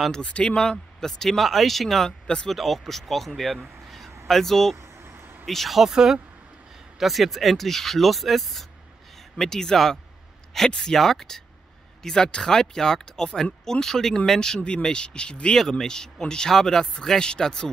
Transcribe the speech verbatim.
Anderes Thema, das Thema Eichinger, das wird auch besprochen werden. Also ich hoffe, dass jetzt endlich Schluss ist mit dieser Hetzjagd, dieser Treibjagd auf einen unschuldigen Menschen wie mich. Ich wehre mich und ich habe das Recht dazu.